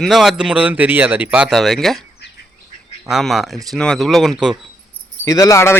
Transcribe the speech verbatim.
சின்ன வாத்து முடுறதுன்னு தெரியாது அடி பார்த்தாவ எங்க. ஆமாம் இது சின்ன வாத்து உள்ளே கொண்டு போ. இதெல்லாம் அடை